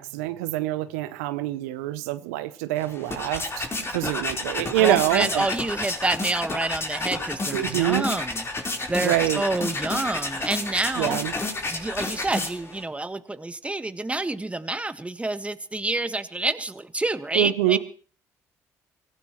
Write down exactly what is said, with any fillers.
accident, because then you're looking at how many years of life do they have left, presumably, you know. Friend, oh, you hit that nail right on the head, because they're young. They're right. so young. And now, yeah. you, like you said, you you know, eloquently stated, and now you do the math, because it's the years exponentially, too, right? Mm-hmm. Like,